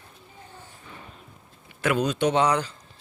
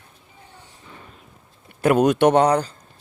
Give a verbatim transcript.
ਤਰਬੂਜ ਤੋਂ ਬਾਅਦ